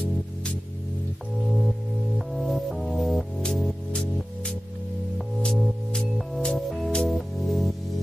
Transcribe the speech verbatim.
(no speech)